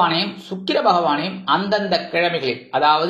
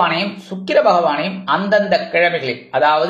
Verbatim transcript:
சுக்கிர பகவானையும் அந்தந்த கிழமைகளில், அதாவது